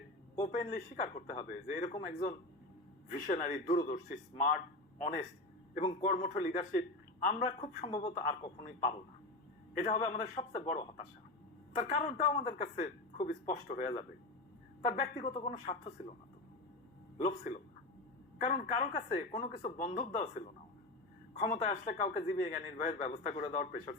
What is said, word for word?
Openly স্বীকার করতে হবে যে এরকম একজন ভিশনারি, দূরদর্শী, স্মার্ট, অনেস্ট এবং কর্মঠ লিডারশিপ আমরা খুব সম্ভবত আর কখনোই পাবো না। এটা হবে আমাদের সবচেয়ে বড় হতাশা। তার কারণটাও আমাদের কাছে খুব স্পষ্ট হয়ে যাবে। তার ব্যক্তিগত কোনো স্বার্থ ছিল না, তো লোভ ছিল না, কারণ কারো কাছে কোনো কিছু বন্ধক দেওয়া ছিল না। ক্ষমতায় আসলে কাউকে জীবিকা নির্বাহের ব্যবস্থা করে দেওয়ার প্রেশার